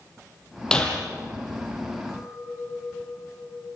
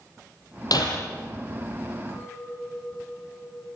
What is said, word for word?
(no speech)